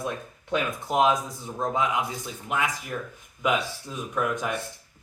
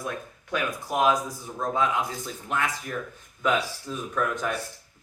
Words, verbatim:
like playing with claws. This is a robot, obviously from last year, but this is a prototype.